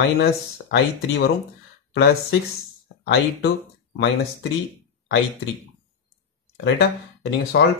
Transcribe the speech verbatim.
Minus ஐ three வரும் plus six I two minus three I three ரைட்டா. நீங்கள் solve